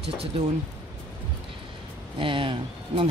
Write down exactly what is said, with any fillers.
te doen. Uh, dan